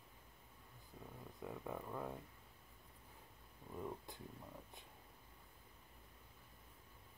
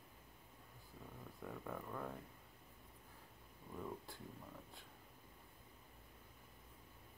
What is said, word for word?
So is that about right? A little too much.